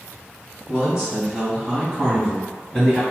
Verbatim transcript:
Once and held high carnival, and the